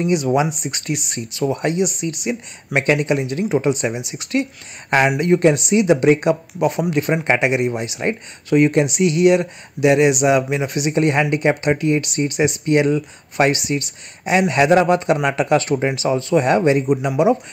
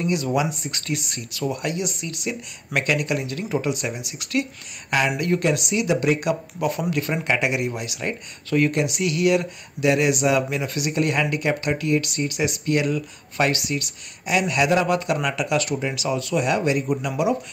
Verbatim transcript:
is one hundred sixty seats, so highest seats in mechanical engineering, total seven hundred sixty. And you can see the breakup from different category wise, right? So you can see here there is a you know physically handicapped thirty-eight seats, S P L five seats, and Hyderabad Karnataka students also have very good number of